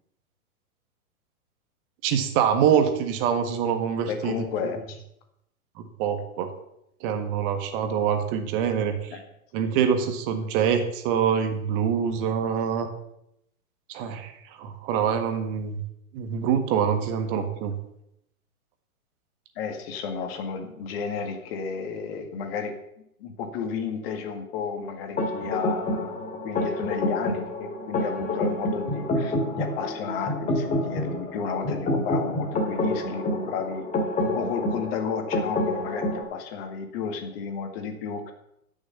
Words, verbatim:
Ci sta, molti diciamo si sono Beh, convertiti comunque al pop, che hanno lasciato altri generi, eh, anche lo stesso jazz, il blues, cioè oramai non, brutto, ma non si sentono più. Eh sì, sono, sono generi che magari un po' più vintage, un po' magari chi ha un po' più indietro negli anni, che quindi ha avuto il modo di, di appassionarti, di sentirli di più. Una volta ti compravano molto più i dischi, li compravi un po' col contagocce, no? Quindi magari ti appassionavi di più, lo sentivi molto di più.